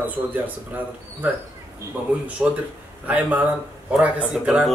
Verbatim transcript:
soo diyaarsan brother ma maamul soo dir ay maadan horaa ka sii galaan